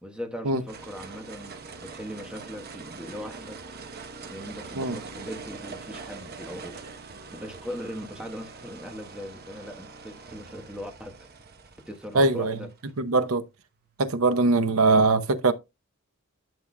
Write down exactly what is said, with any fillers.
وازاي تعرف مم. تفكر عامة وتحل مشاكلك لوحدك، لأن انت بتبقى مم. خلاص كبرت ومفيش حد أو مبقاش قادر المساعدة مثلا من أهلك زي التاني، لأ انت بتحل مشاكل لوحدك وتتصرف ايوه ايوه، لوحدك. فكرة برضو، حتى برضو ان الفكرة